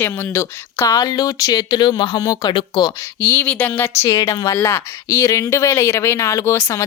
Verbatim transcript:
పెట్టే ముందు కాళ్ళు చేతులు మొహము కడుక్కో. ఈ విధంగా చేయడం వల్ల ఈ రెండు వేల ఇరవై నాలుగో సంవత్సరం